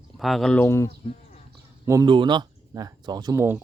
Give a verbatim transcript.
พากันลงงมดูเนาะนะสองชั่วโมง